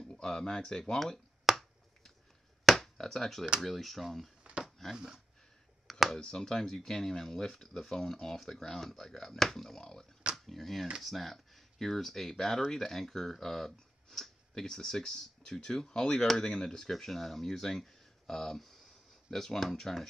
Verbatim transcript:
uh, MagSafe wallet. That's actually a really strong magnet, because sometimes you can't even lift the phone off the ground by grabbing it from the wallet. And you're hearing it snap. Here's a battery, the Anker, uh, I think it's the six two two. I'll leave everything in the description that I'm using. Um, this one I'm trying to